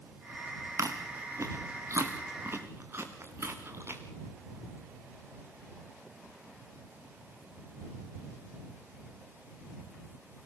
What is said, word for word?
(no speech)